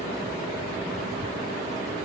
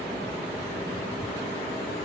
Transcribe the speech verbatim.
(no speech)